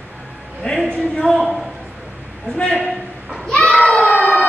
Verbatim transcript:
練習にほん始め。